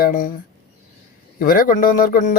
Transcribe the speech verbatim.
ഇവരെ കൊണ്ടുവന്നവർക്കുണ്ട്